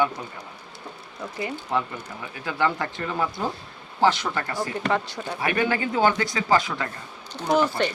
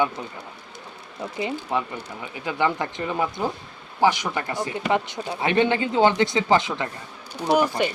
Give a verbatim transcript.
Purple colour. ওকে, purple colour, এটার দাম থাকছে হলো মাত্র পাঁচশো টাকা সেট। ওকে, পাঁচশো টাকা। ভাইবেন না কিন্তু অর্ধেক সেট পাঁচশো টাকা পুরোটা।